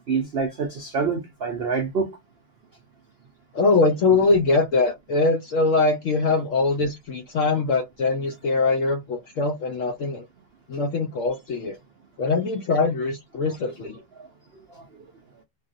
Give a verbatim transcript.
feels like such a struggle to find the right book. Oh, I totally get that. It's uh, like you have all this free time, but then you stare at your bookshelf and nothing, nothing calls to you. What have you tried re recently?